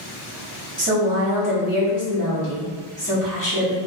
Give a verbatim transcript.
So wild and weird was the melody, so passionate